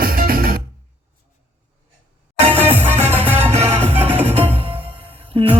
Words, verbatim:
No